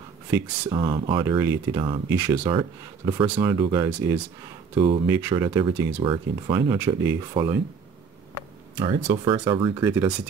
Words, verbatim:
fix um, audio related um, issues. Alright, so the first thing I want to do, guys, is to make sure that everything is working fine. I'll check the following. Alright, so first I've recreated a